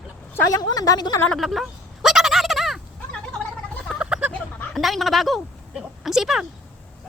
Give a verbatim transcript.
Sayang oh, ang dami doon nalalaglag lang. Uy, tama na, halika na! Ang daming mga bago. Ang sipag.